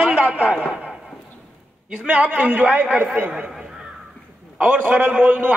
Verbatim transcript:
आनंद आता है, जिसमें आप एंजॉय करते हैं। और सरल बोल दूं,